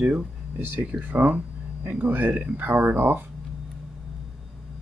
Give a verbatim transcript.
do is take your phone and go ahead and power it off.